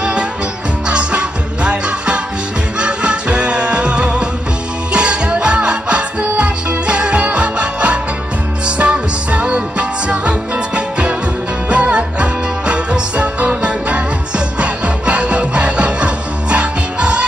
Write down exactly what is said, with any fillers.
(no speech)